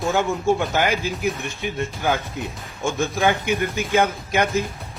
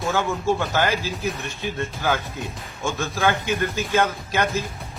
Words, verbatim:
और अब उनको बताया जिनकी दृष्टि धृतराष्ट्र की है। और धृतराष्ट्र की दृष्टि क्या क्या थी